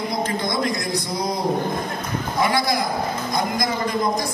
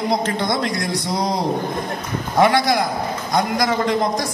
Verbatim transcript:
మొక్కింటుందో మీకు తెలుసు, అవునా కదా? అందరూ ఒకటి మొక్కితే